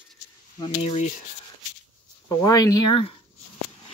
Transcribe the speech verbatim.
Let me read the line here.